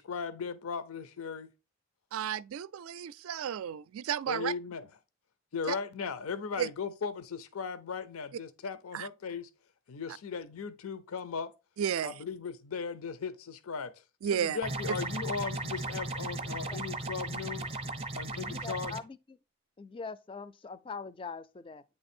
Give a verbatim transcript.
describe that, Prophetess Sherry? I do believe so. You talking about Amen. right? Yeah, right now. Everybody go forward and subscribe right now. Just tap on her face and you'll see that YouTube come up. Yeah. I believe it's there. Just hit subscribe. Yeah. So Jackie, are you on this app on, on any twelve noon? Yes, I'll be, yes, um, so I apologize for that.